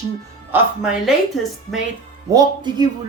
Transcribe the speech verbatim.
of my latest mate, hvor det giver